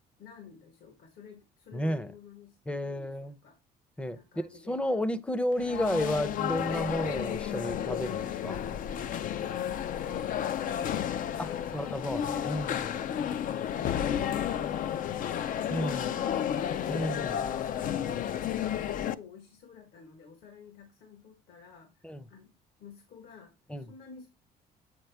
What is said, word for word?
なんでしょうか。それ、それを煮ね物にしえ。へてるんでしょうか。え。そんなえ、で、感じで。そのお肉料理以外はどんなものを一緒に食べるんですか？あ、サラダバー。うん。うん。うん。結構美味しそうだったので、お皿にたくさん取ったら、うん。あ、息子がうん。そんなに